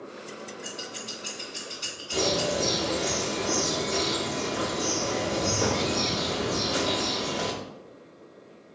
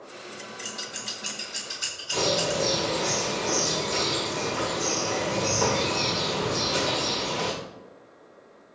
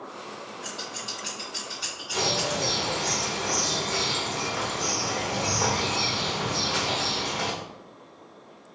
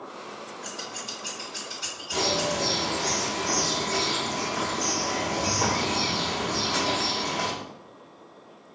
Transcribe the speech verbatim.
(no speech)